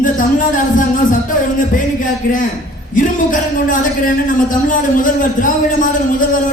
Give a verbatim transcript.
இந்த தமிழ்நாடு அரசாங்கம் சட்ட ஒழுங்கை பேணி காக்கிறேன், இரும்பு கரம் கொண்டு அழைக்கிறேன்னு நம்ம தமிழ்நாடு முதல்வர், திராவிட மாடல் முதல்வர்